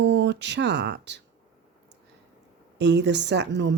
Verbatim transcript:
or chart, either Saturn or